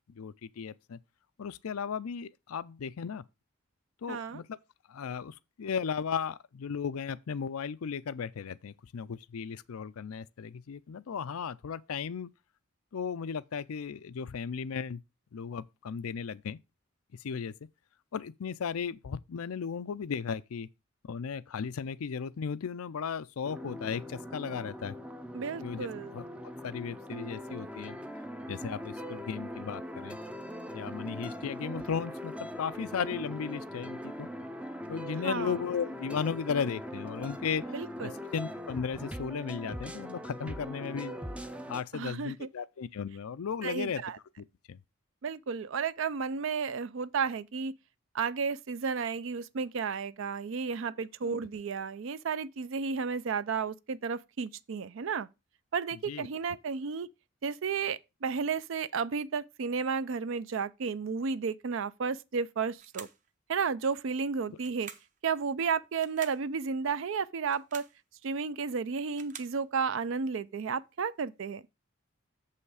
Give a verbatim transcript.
जो OTT apps हैं और उसके अलावा भी आप देखें ना, तो हाँ। मतलब अ, उसके अलावा जो लोग हैं अपने मोबाइल को लेकर बैठे रहते हैं, कुछ ना कुछ रील स्क्रॉल करना है, इस तरह की चीज़ें करना, तो हाँ, थोड़ा टाइम तो मुझे लगता है कि जो फैमिली में लोग अब कम देने लग गए हैं, इसी वजह से। और इतनी सारी बहुत मैंने लोगों को भी देखा है कि उन्हें खाली समय की ज़रूरत नहीं होती, उन्हें बड़ा शौक होता है, एक चस्का लगा रहता है। जो जैसे बिल्कुल। बहुत बहुत सारी वेब सीरीज़ ऐसी होती हैं, जैसे आप स्क्विड गेम की बात करें या मनी हीस्ट या गेम ऑफ थ्रोन्स, मतलब काफ़ी सारी लंबी लिस्ट है इनकी तो, तो जिन्हें लोग हाँ, दीवानों की तरह देखते हैं और उनके बिल्कुल। सीज़न पंद्रह से सोलह मिल जाते हैं, तो ख़त्म करने में भी आठ से दस दिन तो जाते ही हैं उनमें और लोग लगे सही रहते हैं बात है। उसके पीछे। बिल्कुल और एक अ, मन में होता है कि आगे सीज़न आएगी उसमें क्या आएगा? ये यहाँ पे छोड़ दिया, ये सारी चीज़ें ही हमें ज़्यादा उसकी तरफ खींचती हैं, है ना? पर देखिए जी, कहीं न कहीं जैसे पहले से अभी तक सिनेमा घर में जाके मूवी देखना फर्स्ट डे फर्स्ट शो, है ना? जो फीलिंग होती है, क्या वो भी आपके अंदर अभी भी ज़िंदा है या फिर आप स्ट्रीमिंग के ज़रिए ही इन चीज़ों का आनंद लेते हैं? आप क्या करते हैं?